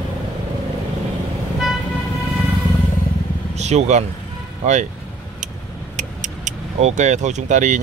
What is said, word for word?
Siêu gần. Đây. Ok, thôi chúng ta đi.